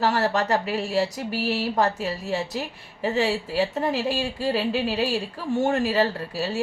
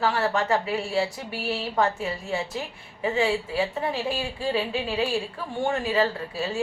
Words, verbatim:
நாங்கள் அதை பார்த்து அப்படியே எழுதியாச்சு. பிஏயும் பார்த்து எழுதியாச்சு. எது எத்தனை நிறை இருக்குது? ரெண்டு நிறை இருக்குது, மூணு நிரல் இருக்குது. எழுதி